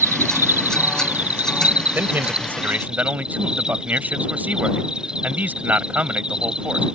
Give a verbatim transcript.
Then came the consideration that only two of the Buccaneer ships were seaworthy, and these could not accommodate the whole force,